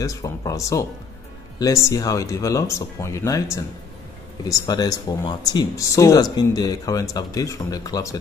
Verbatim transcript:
from Brazil. Let's see how it develops upon uniting with his father's former team. So this has been the current update from the club's